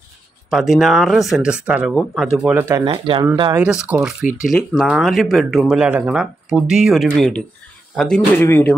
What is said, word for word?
പതിനാറ് സെൻറ്റ് സ്ഥലവും അതുപോലെ തന്നെ രണ്ടായിരം സ്ക്വയർ ഫീറ്റിൽ നാല് ബെഡ്റൂമിലടങ്ങുന്ന പുതിയൊരു വീട്. അതിൻ്റെ ഒരു വീഡിയോ